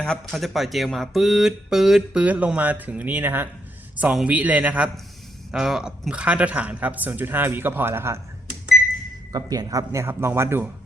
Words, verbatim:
นะครับเขาจะปล่อยเจลมาปื๊ดปื๊ดปื๊ดลงมาถึงนี่นะฮะสองวิเลยนะครับแล้วค่ามาตรฐานครับ ศูนย์จุดห้า วิก็พอแล้วครับก็เปลี่ยนครับเนี่ยครับลองวัดดู